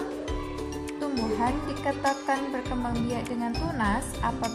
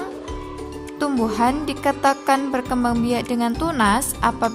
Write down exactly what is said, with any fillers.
Tumbuhan dikatakan berkembang biak dengan tunas apabila